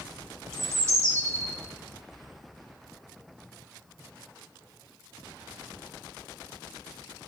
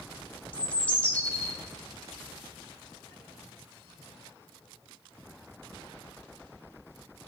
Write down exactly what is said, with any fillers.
(no speech)